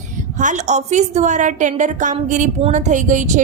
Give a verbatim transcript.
હાલ ઓફિસ દ્વારા ટેન્ડર કામગીરી પૂર્ણ થઈ ગઈ છે।